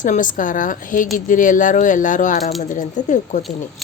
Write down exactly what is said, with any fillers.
ನಮಸ್ಕಾರ, ಹೇಗಿದ್ದೀರಿ ಎಲ್ಲರೂ? ಎಲ್ಲರೂ ಆರಾಮದಿರಿ ಅಂತ ತಿಳ್ಕೊತೀನಿ.